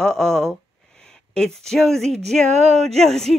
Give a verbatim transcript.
Uh-oh. It's Josie Joe, Josie